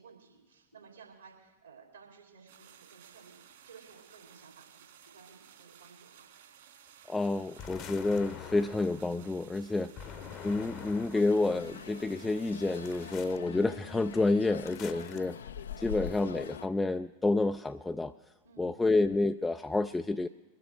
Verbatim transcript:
问题。那么这样的话，呃，当执行的时候会更顺利。这个是我个人的想法，希望对你有帮助。哦，我觉得非常有帮助，而且您您给我这这个些意见，就是说我觉得非常专业，而且是基本上每个方面都能涵括到。我会那个好好学习这个。